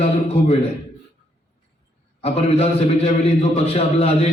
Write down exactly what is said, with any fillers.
अजून खूप वेळ आहे. आपण विधानसभेच्या वेळी जो पक्ष आपला आदेश